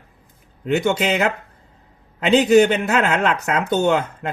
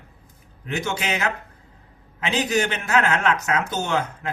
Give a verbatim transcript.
หรือตัว K ครับอันนี้คือเป็นธาตุอาหารหลักสามตัวนะ